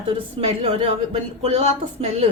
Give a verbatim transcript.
അതൊരു സ്മെല്ല്, ഒരു കൊള്ളാത്ത സ്മെല്ല്